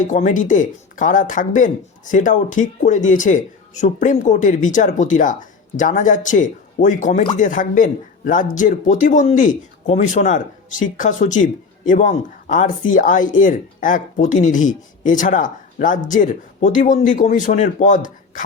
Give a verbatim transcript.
কমিটিতে কারা থাকবেন সেটাও ঠিক করে দিয়েছে সুপ্রিম কোর্টের বিচারপতিরা। জানা যাচ্ছে ওই কমিটিতে থাকবেন রাজ্যের প্রতিবন্ধী কমিশনার, শিক্ষা সচিব এবং আরসিআই এর এক প্রতিনিধি। এছাড়া রাজ্যের প্রতিবন্ধী কমিশনের পদ